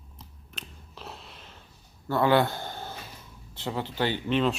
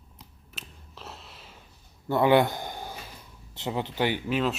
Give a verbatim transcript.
No ale trzeba tutaj mimo